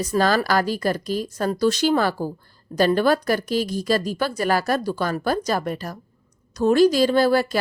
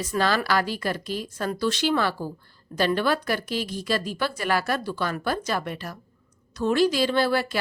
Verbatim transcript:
स्नान आदि करके संतोषी माँ को दंडवत करके घी का दीपक जलाकर दुकान पर जा बैठा। थोड़ी देर में वह क्या